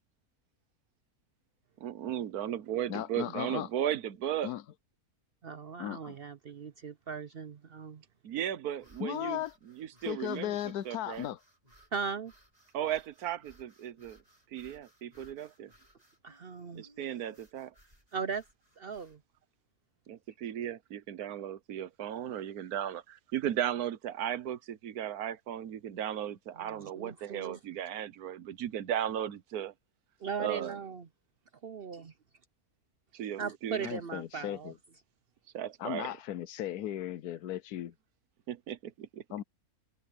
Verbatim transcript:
Mm-mm, don't avoid the no, book. Uh, don't uh, avoid the book. Uh, oh, I uh, only have the YouTube version. Oh. Yeah, but when what? you you still because remember they're at the stuff, top, right? Though. Huh? Oh, at the top is a is a P D F. He put it up there. Oh. It's pinned at the top. Oh, that's oh. That's a P D F. You can download it to your phone, or you can download. You can download it to iBooks if you got an iPhone. You can download it to I don't know what the hell if you got Android, but you can download it to. No, I didn't know. Cool. To your I'll computer. Put it in my files. I'm not finna sit here and just let you. I'm